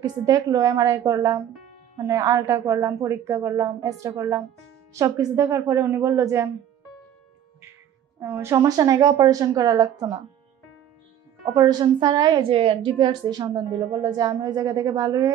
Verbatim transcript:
কিছু দেখলো, এমআরআই করলাম, মানে আলট্রা করলাম, পরীক্ষা করলাম, এক্সরে করলাম, সবকিছু দেখার পরে উনি বললো যে সমস্যা নাকি অপারেশন করা লাগতো না, অপারেশন ছাড়াই যে ডিপিআরসি সন্ধান দিল, বললো যে আমি ওই জায়গা থেকে ভালো হয়ে